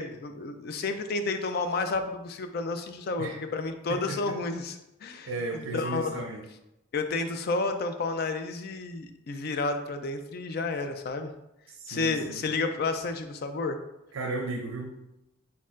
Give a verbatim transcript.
Eu sempre tentei tomar o mais rápido possível para não sentir sabor, porque para mim todas são ruins. É, eu penso nisso Então, também. eu tento só tampar o nariz e, e virado para dentro e já era, sabe? Sim, Você você sim. liga bastante do sabor? Cara, eu ligo, viu?